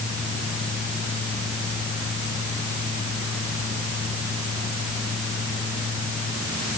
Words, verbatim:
(no speech)